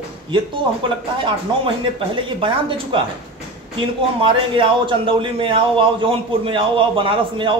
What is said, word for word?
ये तो हमको लगता है आठ नौ महीने पहले ये बयान दे चुका है कि इनको हम मारेंगे, आओ चंदौली में आओ, आओ जौनपुर में आओ, आओ बनारस में आओ।